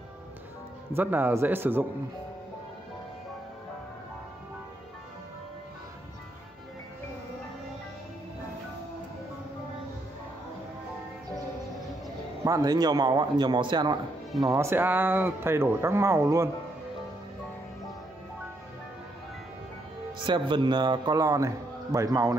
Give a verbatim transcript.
Rất là dễ sử dụng. Bạn thấy nhiều màu ạ, nhiều màu sen ạ. Nó sẽ thay đổi các màu luôn. Seven color này, bảy màu này.